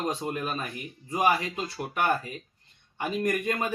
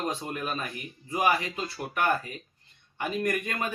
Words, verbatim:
बसवलेला नाही, जो आहे तो छोटा आहे आणि मिरजेमध्ये